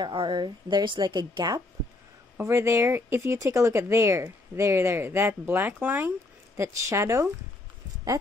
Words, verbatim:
there are there's like a gap over there. If you take a look at there, there, there, that black line, that shadow, that's